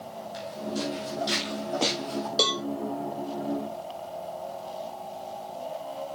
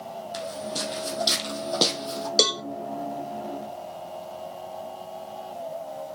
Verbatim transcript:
(no speech)